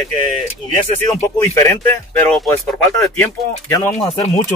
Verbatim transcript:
que hubiese sido un poco diferente, pero pues por falta de tiempo ya no vamos a hacer mucho.